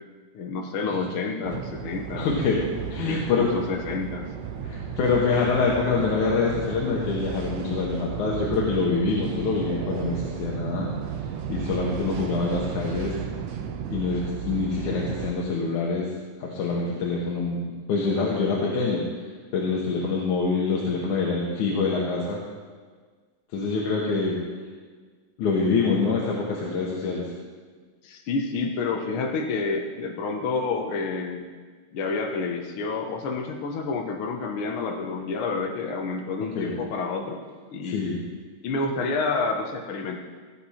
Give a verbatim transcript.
eh, no sé, los ochenta, los setenta, Ok. incluso Bueno, sesentas. pero viajar a la época donde no había redes sociales no hay que viajar muchos años atrás. Yo creo que lo vivimos, tú lo vivimos cuando no existía nada y solamente uno jugaba en las calles y no es- ni siquiera existían los celulares, solamente teléfono. Pues yo era, yo era pequeño, pero los teléfonos móviles, los teléfonos eran el fijo de la casa. Entonces yo creo que lo vivimos, ¿no? Esa época sin redes sociales. Sí, sí, pero fíjate que de pronto eh, ya había televisión, o sea, muchas cosas como que fueron cambiando, la tecnología, la verdad que aumentó de un Ok, tiempo para otro y, sí. y me gustaría, no sé, experimentar.